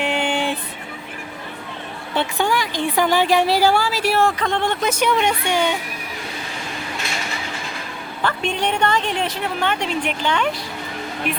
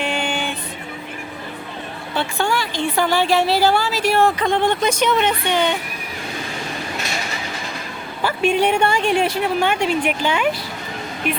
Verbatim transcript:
Evet. Baksana, insanlar gelmeye devam ediyor. Kalabalıklaşıyor burası. Bak, birileri daha geliyor. Şimdi bunlar da binecekler. Biz